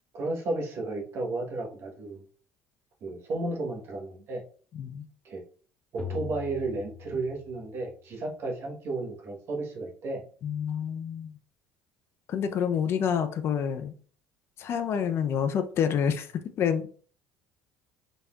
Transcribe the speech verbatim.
그런 서비스가 있다고 하더라고. 나도 그 소문으로만 들었는데 음. 이렇게 오토바이를 렌트를 해주는데 기사까지 함께 오는 그런 서비스가 있대. 음. 근데 그럼 우리가 그걸 사용하려면 여섯 대를 렌